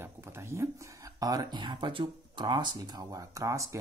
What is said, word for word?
आपको पता ही है। और यहाँ पर जो क्रॉस लिखा हुआ है, क्रॉस